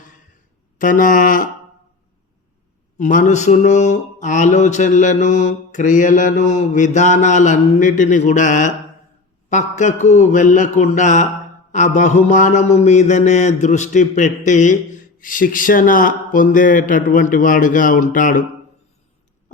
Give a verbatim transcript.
తన మనసును, ఆలోచనలను, క్రియలను, విధానాలన్నిటిని కూడా పక్కకు వెళ్ళకుండా ఆ బహుమానము మీదనే దృష్టి పెట్టి శిక్షణ పొందేటటువంటి వాడుగా ఉంటాడు.